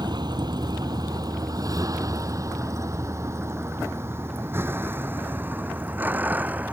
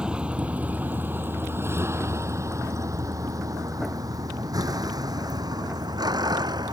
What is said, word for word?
(no speech)